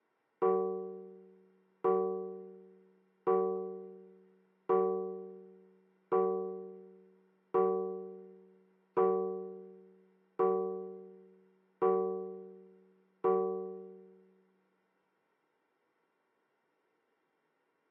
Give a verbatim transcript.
(no speech)